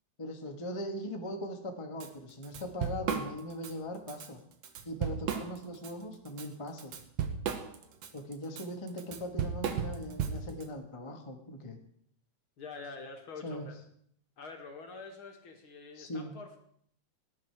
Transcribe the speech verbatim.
Pero eso, yo de ir voy cuando está apagado, pero si no está apagado y nadie me va a llevar, paso. Y para tocar más los huevos también paso. Porque ya suficiente que el papi no me hace quedar el trabajo, porque... Ya, ya, ya es Flow Chofer. A ver, lo bueno de eso es que si sí. están por...